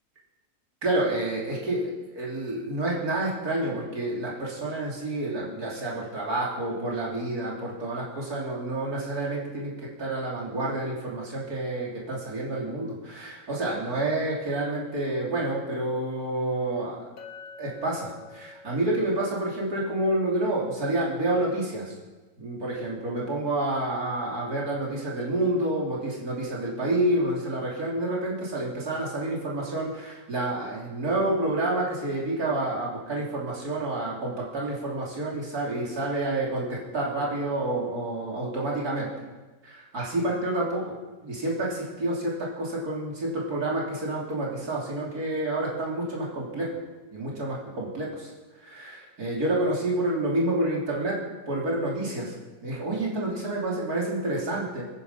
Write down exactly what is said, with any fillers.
Claro, eh, es que el- no es nada extraño porque las personas en sí, la- ya sea por trabajo, por la vida, por todas las cosas, no, no necesariamente tienen que estar a la vanguardia de la información que, que están saliendo al mundo. O sea, no es generalmente bueno, pero es, pasa. A mí lo que me pasa, por ejemplo, es como lo que no, salía, veo noticias. Por ejemplo, me pongo a, a ver las noticias del mundo, noticias, noticias del país, noticias de la región, y de repente sale, empezaban a salir información la, el nuevo programa que se dedica a, a buscar información o a compactar la información y sabe, y sabe a contestar rápido o, o automáticamente. Así partió de a poco. Y siempre ha existido ciertas cosas con ciertos programas que se han automatizado, sino que ahora están mucho más complejos y mucho más completos. Eh, yo la conocí por lo mismo por internet, por ver noticias. Y dije, oye, esta noticia me parece, parece interesante.